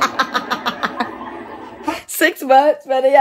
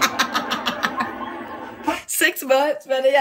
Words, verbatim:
Six months, but yeah.